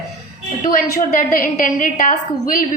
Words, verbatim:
To ensure that the intended task will be